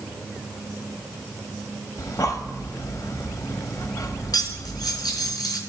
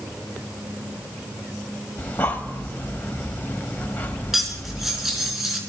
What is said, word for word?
(no speech)